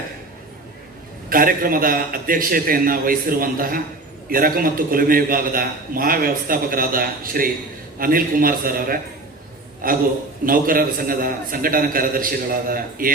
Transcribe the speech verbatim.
ಕಾರ್ಯಕ್ರಮದ ಅಧ್ಯಕ್ಷತೆಯನ್ನು ವಹಿಸಿರುವಂತಹ ಎರಕ ಮತ್ತು ಕೊಲುಮೆ ವಿಭಾಗದ ಮಹಾವ್ಯವಸ್ಥಾಪಕರಾದ ಶ್ರೀ ಅನಿಲ್ ಕುಮಾರ್ ಸರ್ ಅವರ ಹಾಗೂ ನೌಕರರ ಸಂಘದ ಸಂಘಟನಾ ಕಾರ್ಯದರ್ಶಿಗಳಾದ ಎ